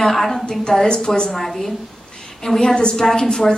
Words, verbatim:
I don't think that is poison ivy. And we had this back and forth